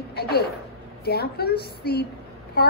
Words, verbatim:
Again, dampens the